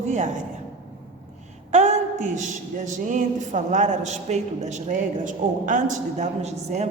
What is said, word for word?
rodoviária. Antes de a gente falar a respeito das regras, ou antes de darmos exemplo